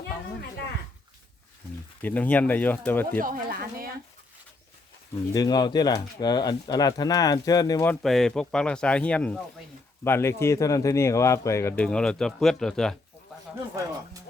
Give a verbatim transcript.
ปิดน้ำเฮียนได้อยู่แต่ว่าติดดึงเอาที่ล่ะก็อาราธนาเชิญนิมนต์ไปปกปักรักษาเฮียนบ้านเลขที่เท่านั้นเท่านี้ก็ว่าไปก็ดึงเอาแล้วตัวเปื้อนแล้วตัว